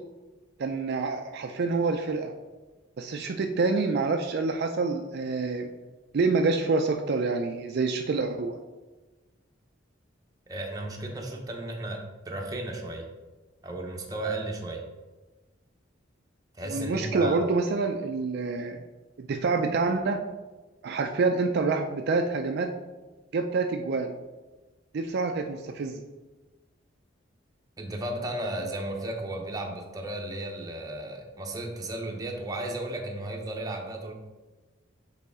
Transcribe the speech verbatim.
كان حرفيا هو الفرقة. بس الشوط التاني معرفش ايه اللي حصل، آه ليه ما جاش فرص اكتر يعني زي الشوط الاول. احنا مشكلتنا الشوط التاني ان احنا تراخينا شويه، او المستوى قل شويه. تحس ان انت. والمشكلة برضو مثلا ال- الدفاع بتاعنا، حرفيا انتر راح بتلات هجمات جاب تلات اجوال، دي بصراحة كانت مستفزة. الدفاع بتاعنا زي ما قلت لك هو بيلعب بالطريقه اللي هي ال- مصيدة التسلل ديت، وعايز اقول لك انه هيفضل يلعب بيها طول